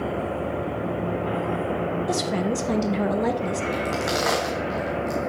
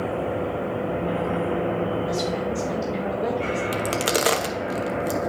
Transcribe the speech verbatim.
Best friends finding her a likeness.